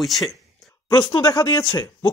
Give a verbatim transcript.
হয়েছে। প্রশ্ন দেখা দিয়েছে